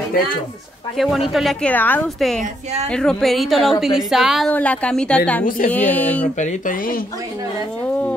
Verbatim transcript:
Techo. Qué bonito le ha quedado a usted. Gracias. El roperito mm, lo ha utilizado, la camita también. El roperito ahí. Bueno, gracias. Oh.